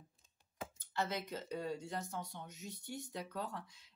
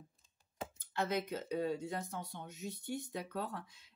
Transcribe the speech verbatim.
avec euh, des instances en justice, d'accord,